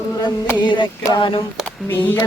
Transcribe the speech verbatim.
തുറന്നിരക്കാനും നീ